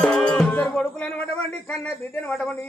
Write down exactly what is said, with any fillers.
ఇద్దరు కొడుకులను పట్టవండి కన్న బిడ్డను పట్టవండి